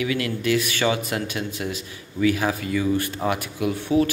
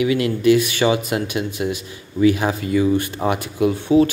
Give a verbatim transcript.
Even in these short sentences, we have used article four